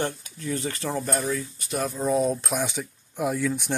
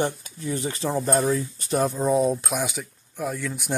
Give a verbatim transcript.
that use external battery stuff are all plastic uh, units now.